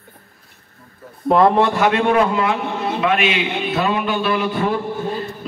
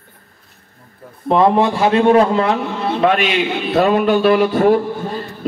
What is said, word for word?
মোহাম্মদ হাবিবুর রহমান, বাড়ি ধর্মমন্ডল দৌলতপুর।